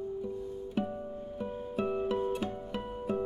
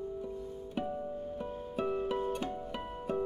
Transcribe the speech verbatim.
(no speech)